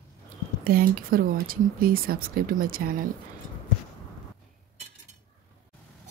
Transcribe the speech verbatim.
Thank you for watching. Please subscribe to my channel.